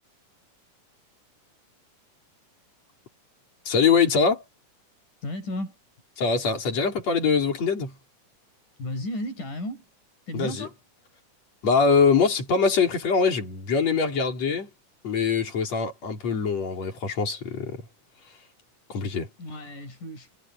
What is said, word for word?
Salut Wade, ça va? Ça va et toi? Ça va, ça, ça te dirait un peu parler de The Walking Dead? Vas-y, vas-y, carrément. T'aimes bien Vas-y. toi? Bah euh, moi c'est pas ma série préférée en vrai, j'ai bien aimé regarder, mais je trouvais ça un, un peu long en vrai, franchement c'est compliqué. Ouais, je, je-